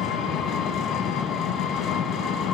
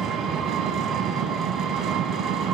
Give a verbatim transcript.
(no speech)